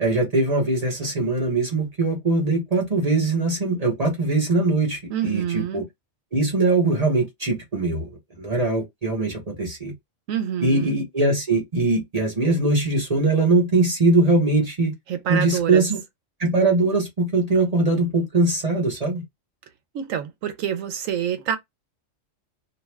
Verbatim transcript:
É, já teve uma vez essa semana mesmo que eu acordei quatro vezes na sema eh, quatro vezes na noite e, Uhum. tipo, isso não é algo realmente típico meu, não era algo que realmente acontecia. Uhum. E e e assim, e e as minhas noites de sono, ela não tem sido realmente um descanso Reparadoras. reparadoras, porque eu tenho acordado um pouco cansado, sabe? Então, porque você tá